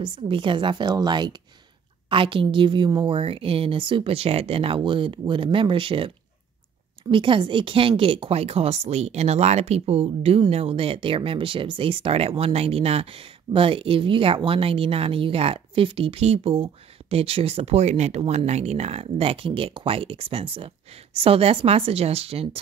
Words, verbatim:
because I feel like I can give you more in a super chat than I would with a membership, because it can get quite costly. And a lot of people do know that their memberships, they start at one ninety-nine. But if you got one ninety-nine and you got fifty people that you're supporting at the one ninety-nine, that can get quite expensive. So that's my suggestion.